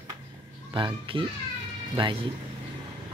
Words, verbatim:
bagi bayi